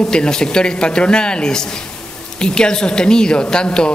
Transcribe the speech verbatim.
en los sectores patronales y que han sostenido tanto